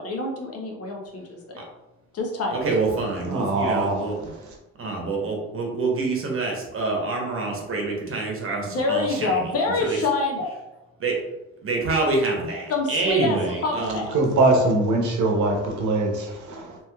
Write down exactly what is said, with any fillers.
They don't do any oil changes there. Just tires. Okay, well, fine. You know, we'll, uh, we'll, we'll, we'll, we'll give you some of that uh, Armor All spray, make the tires are all There you shiny. go. Very so they, shiny. They they probably have that. Some sweet anyway, ass uh, Go buy some windshield wiper blades.